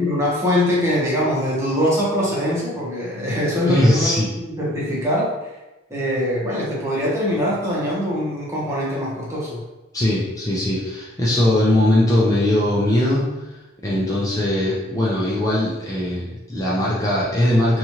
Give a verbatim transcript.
Una fuente que, digamos, de dudosa procedencia, porque eso es lo que suelen Sí. certificar, eh, vaya, te podría terminar hasta dañando un, un componente más costoso. Sí, sí, sí. Eso en un momento me dio miedo. Entonces, bueno, igual eh, la marca es de marca